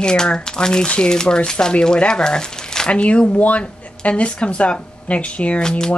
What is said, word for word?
here on YouTube or a subby or whatever, and you want, and this comes up next year, and you want